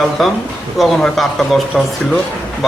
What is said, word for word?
খেলতাম তখন হয়তো আটটা দশটা ছিল।